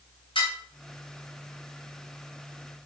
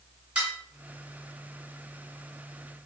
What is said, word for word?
(no speech)